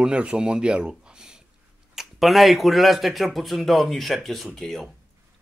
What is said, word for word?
Universul mondialul. Până aici, curile astea cel puțin două mii șapte sute eu.